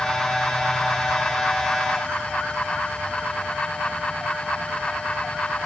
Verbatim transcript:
(no speech)